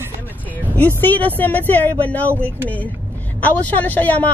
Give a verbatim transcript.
Cemetery. You see the cemetery, but no Wickman. I was trying to show y'all my